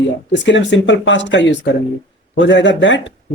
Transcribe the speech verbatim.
तो इसके लिए हम सिंपल पास्ट का यूज करेंगे, हो जाएगा दैट